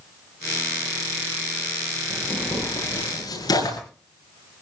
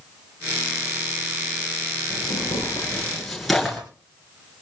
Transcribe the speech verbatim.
(no speech)